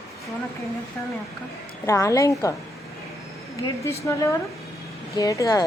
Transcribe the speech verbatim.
రాలే ఇంకా. గేట్ తీసిన వాళ్ళు ఎవరు? గేట్ కాదు.